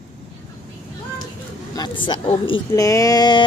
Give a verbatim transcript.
มัดสะอมอีกแล้ว